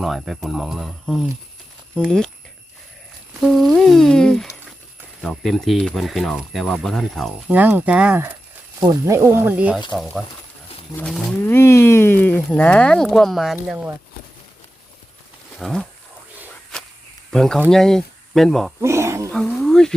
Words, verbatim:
หน่อยไปผลมองเลยลิกดอกเต็มทีเพิ่นพี่น้องแต่ว่าบ่ทันเฒ่านั่งจ้าผลไม่อุ้มคนดีถอยกล่องก่อนนั่นความหมานยังวะเพิ่งเขาใหญ่แม่นบอกแม่น